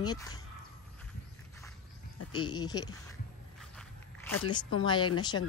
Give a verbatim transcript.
At iihi. At least pumayag na siyang